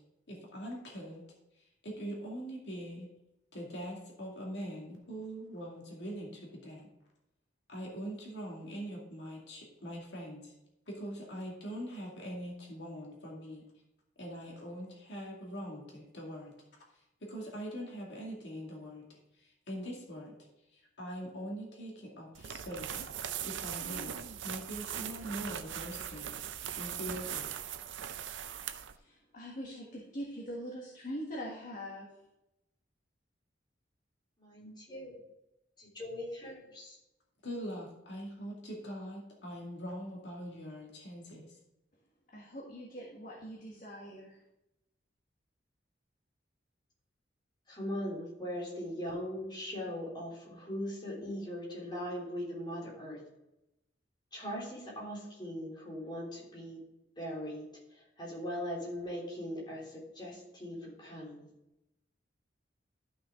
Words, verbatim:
If I'm killed, it will only be the death of a man who was willing to be dead. I won't wrong any of my, my friends, because I don't have any to mourn for me, and I won't have wronged the world, because I don't have anything in the world. In this world, I'm only taking up space. If I live, maybe someone more thirsty will feel it. I wish I could give you the little strength that I have. Mine too, to join hers. Good luck. I hope to God I'm wrong about your chances. I hope you get what you desire. Come on, where's the young show of who's so eager to lie with Mother Earth? Charles is asking who want to be buried, as well as making a suggestive pun.